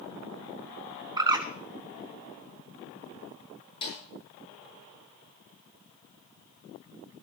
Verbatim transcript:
(no speech)